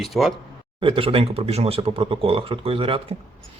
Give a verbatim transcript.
шість ватт. Давайте швиденько пробіжимося по протоколах швидкої зарядки.